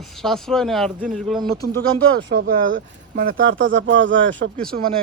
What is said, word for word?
সাশ্রয় নেই। আর জিনিসগুলো নতুন দোকান তো সব মানে তার তাজা পাওয়া যায়, সব কিছু মানে